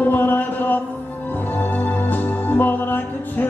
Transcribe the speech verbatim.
When I thought more than I could chew.